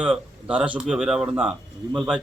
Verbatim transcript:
ધારાસભ્ય વેરાવળના વિમલભાઈ